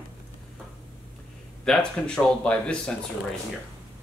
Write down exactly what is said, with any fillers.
That's controlled by this sensor right here.